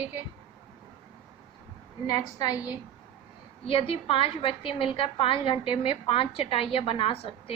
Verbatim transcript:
ठीक है। नेक्स्ट आइए, यदि पांच व्यक्ति मिलकर पाँच घंटे में पांच चटाइयाँ बना सकते